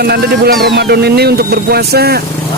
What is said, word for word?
Anda di bulan Ramadan ini untuk berpuasa